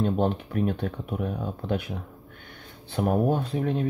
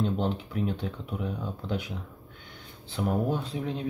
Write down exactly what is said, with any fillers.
бланки принятые, которые подача самого заявления